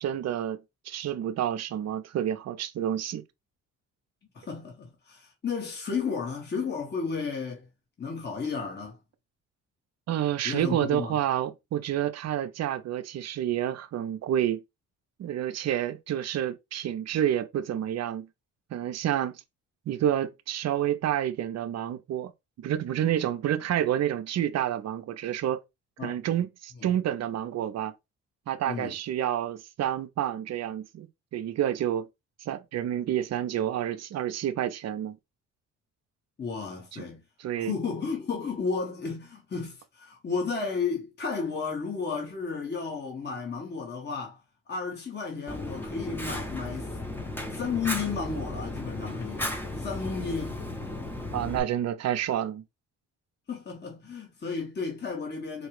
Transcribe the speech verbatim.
真的吃不到什么特别好吃的东西。那水果呢？水果会不会能好一点儿呢？呃，有水果的什么吗？话，我觉得它的价格其实也很贵，而且就是品质也不怎么样。可能像一个稍微大一点的芒果，不是不是那种不是泰国那种巨大的芒果，只是说可能啊，中嗯中等的芒果吧，它大概嗯需要三磅这样子，就一个就三人民币三九二十七二十七块钱呢。哇塞，对，我我在泰国如果是要买芒果的话，二十七块钱我可以买买三公斤芒果了，基本上可以三公斤。啊，那真的太爽了。所以对泰国这边的。